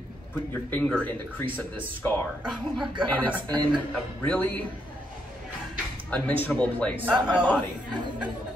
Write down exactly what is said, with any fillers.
put your finger in the crease of this scar. Oh my God. And it's in a really unmentionable place Uh-oh. on my body.